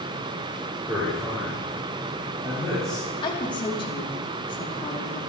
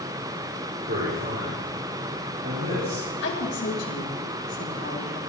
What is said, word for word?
Very fine. Now this. I think so too, said the mother.